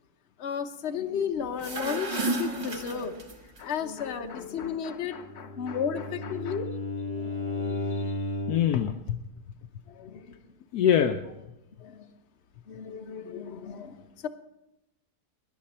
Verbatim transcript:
Uh, suddenly, lo- knowledge should be preserved as uh, disseminated more effectively. Hmm. Yeah. So